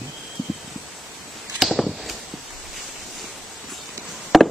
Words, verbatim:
(no speech)